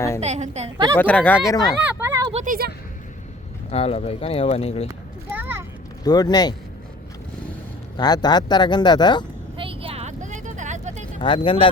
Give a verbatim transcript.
પથરા ઘા કેરમાં પાલા ઉભો થઈ જા. હાલો ભાઈ કણી હવા નીકળી દોડ નહીં. હાથ હાથ તારા ગંદા થયો થઈ ગયા. હાથ બતાઈ તો હાથ બતાઈ હાથ ગંદા